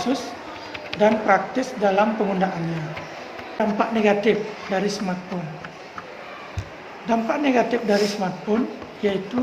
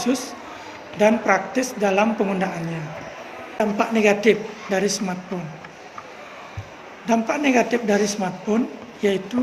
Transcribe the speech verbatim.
khusus dan praktis dalam penggunaannya. Dampak negatif dari smartphone. Dampak negatif dari smartphone yaitu